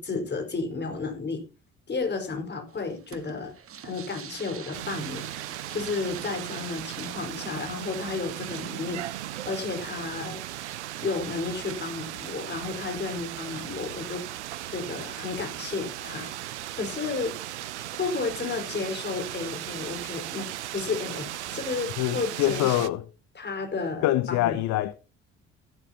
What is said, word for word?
指责自己没有能力。第二个想法会觉得很感谢我的伴侣，就是在这样的情况下，然后他有这个能力，而且他有能力去帮我，然后他愿意帮我，我就觉得很感谢他。可是会不会真的接受 A A？ 我觉得不是 A A， 这个会接受他的更加依赖